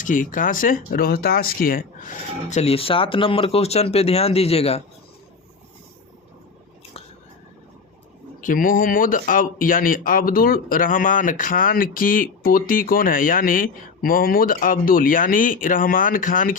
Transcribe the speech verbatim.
की, कहाँ से, रोहतास की है। चलिए सात नंबर क्वेश्चन पे ध्यान दीजिएगा कि मोहम्मद अब यानी अब्दुल रहमान खान की पोती कौन है, यानी मोहम्मद अब्दुल यानी रहमान खान